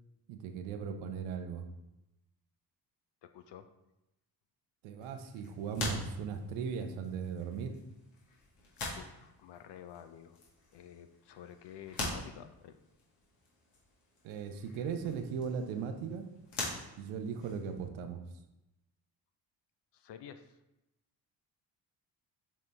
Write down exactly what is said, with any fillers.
y te quería proponer algo. ¿Te escucho? ¿Te vas y jugamos unas trivias antes de dormir? Me reba, amigo. Eh, ¿Sobre qué temática? Eh. Eh, si querés, elegí vos la temática y yo elijo lo que apostamos. ¿Series?